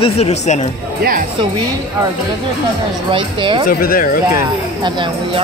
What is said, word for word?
Visitor center. Yeah, so we are, the visitor center is right there. It's over there, okay. Yeah. And then we are